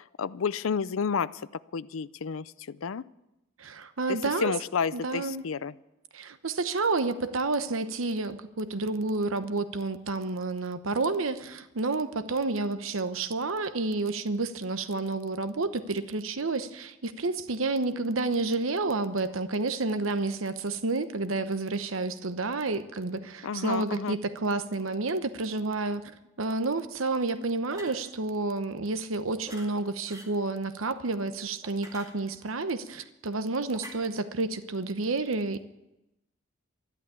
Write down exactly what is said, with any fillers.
э, больше не заниматься такой деятельностью, да? А, Ты да, совсем с- ушла из этой да. сферы. Ну, сначала я пыталась найти какую-то другую работу там э, на пароме, но потом я вообще ушла и очень быстро нашла новую работу, переключилась. И, в принципе, я никогда не жалела об этом. Конечно, иногда мне снятся сны, когда я возвращаюсь туда и как бы Ага, снова ага. какие-то классные моменты проживаю. Э, Но в целом я понимаю, что м, если очень много всего накапливается, что никак не исправить, то, возможно, стоит закрыть эту дверь